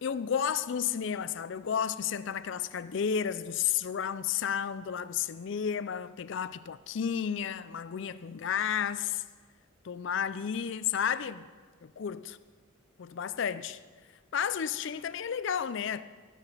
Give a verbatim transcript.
eu gosto de um cinema, sabe? Eu gosto de me sentar naquelas cadeiras do surround sound do lado do cinema, pegar uma pipoquinha, uma aguinha com gás, tomar ali, sabe? Eu curto, curto bastante. Mas o streaming também é legal, né?